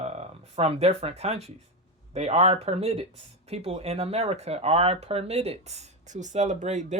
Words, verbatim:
um, from different countries. They are permitted. People in America are permitted to celebrate their